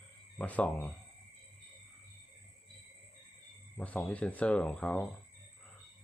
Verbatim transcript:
มาส่องมาส่องที่เซ็นเซอร์ของเขา